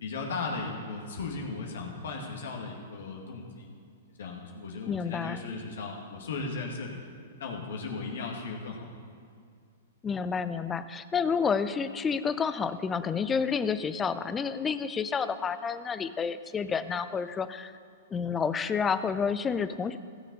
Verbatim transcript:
比较大的一个促进我想换学校的一个动机，是这样。我觉得我现在这个明白。硕士学校，我硕士现在是，那我博士我一定要去一个更好的地方。明白明白。那如果是去一个更好的地方，肯定就是另一个学校吧。那个另一个学校的话，它那里的一些人呐，或者说，嗯，老师啊，或者说甚至同学